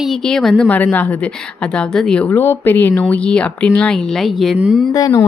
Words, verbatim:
நோய்க்கே வந்து மருந்தாகுது. அதாவது அது எவ்வளோ பெரிய நோய் அப்படின்லாம் இல்லை, எந்த நோய்